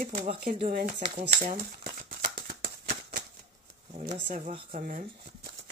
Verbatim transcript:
pour voir quel domaine ça concerne. On va bien savoir quand même.